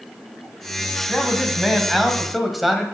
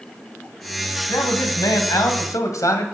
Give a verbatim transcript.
Now with this man Alf is so excited